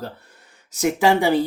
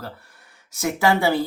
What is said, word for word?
settanta milioni